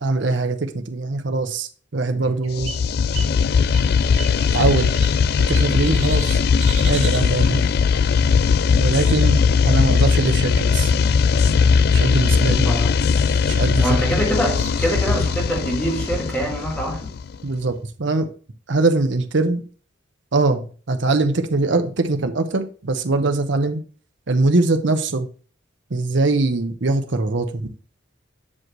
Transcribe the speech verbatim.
اعمل اي حاجه تكنيكلي يعني، خلاص الواحد برضو اتعود تكنيكلي خلاص قادر اعمل. ولكن انا ما اقدرش ادير شركه، مش قد المسؤوليه مع مش قد ما انت كده كده كده كده مش هتبدأ تدير شركة يعني مرة واحدة. بالظبط. فانا هدفي من الانترن اه اتعلم تكنيكال تكنيكال اكتر، بس برضه عايز اتعلم المدير ذات نفسه ازاي بياخد قراراته،